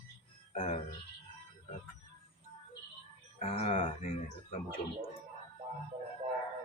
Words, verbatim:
เอ่อครับอ่านี่ครับท่านผู้ชม